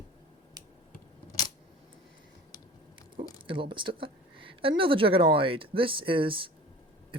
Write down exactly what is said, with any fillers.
Ooh, a little bit stuck there. Another Juggernoid. This is